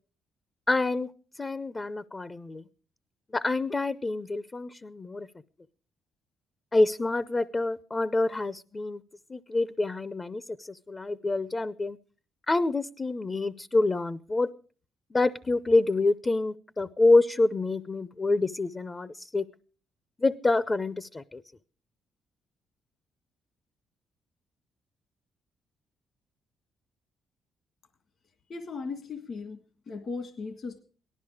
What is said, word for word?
and send them accordingly. The entire team will function more effectively. A smart weather order has been the secret behind many successful I P L champions, and this team needs to learn what that quickly. Do you think the coach should make me bold decision or stick with the current strategy? Yes, I honestly feel the coach needs to